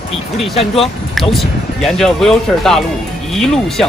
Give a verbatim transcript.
比弗利山庄，走起，沿着 Wilshire 大路一路向